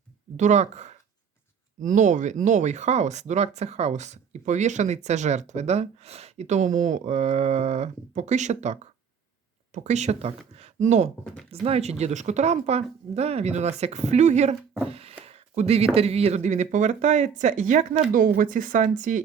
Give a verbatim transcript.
дурак, новий, новий хаос, дурак – це хаос, і повішений – це жертви, да? І тому е, поки що так. Поки що так. Но, знаючи дідушку Трампа, да, він у нас як флюгер, куди вітер віє, туди він і повертається. Як надовго ці санкції